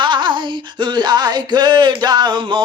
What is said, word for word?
I like a diamond.